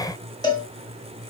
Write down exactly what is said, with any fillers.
(no speech)